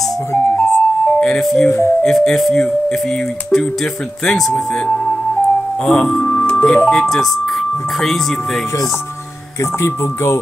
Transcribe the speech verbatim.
And if you if if you if you do different things with it, oh, it, it just crazy things. Because because people go